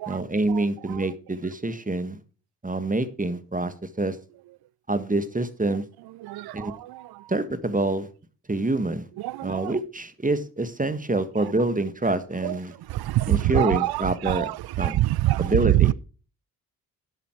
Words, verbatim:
Now, aiming to make the decision uh, making processes of these systems interpretable to human, uh, which is essential for building trust and ensuring proper um, stability.